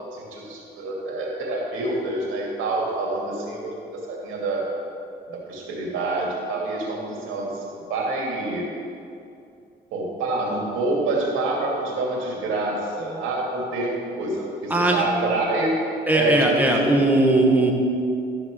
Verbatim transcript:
Assim, de eh, terapeutas, né, e tal, falando assim, muito dessa linha da da prosperidade e tal, e eles falando assim: "Ó, se tu vai poupar, não poupa, tipo, ah, pra quando tiver uma desgraça, ah, quando tem alguma coisa, porque se Ah, n já atrai, é, é é, é, tipo assim o o